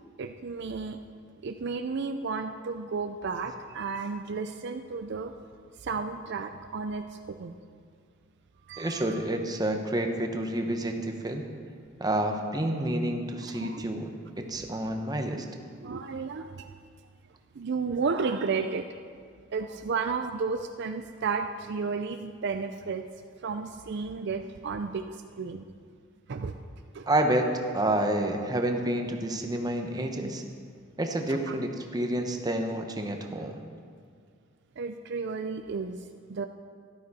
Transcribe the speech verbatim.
It me it made me want to go back and listen to the soundtrack on its own. You should. It's a great way to revisit the film. I've been meaning to see Dune. It's on my list. You won't regret it. It's one of those films that really benefits from seeing it on big screen. I bet I haven't been to the cinema in ages. It's a different experience than watching at home. It really is. The